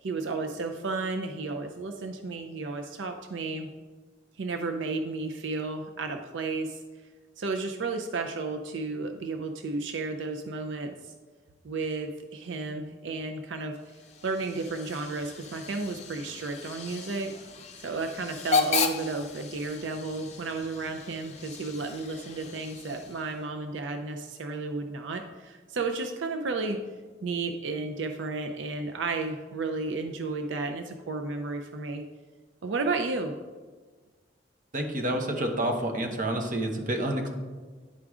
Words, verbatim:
He was always so fun. He always listened to me. He always talked to me. He never made me feel out of place. So it was just really special to be able to share those moments with him and kind of learning different genres, because my family was pretty strict on music. So I kind of felt a little bit of a daredevil when I was around him, because he would let me listen to things that my mom and dad necessarily would not. So it's just kind of really neat and different, and I really enjoyed that, and it's a core memory for me. What about you? Thank you. That was such a thoughtful answer. Honestly, it's a bit unex-